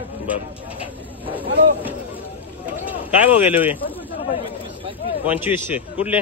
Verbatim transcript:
काय भाव गेले पंचवीसशे? कुठले?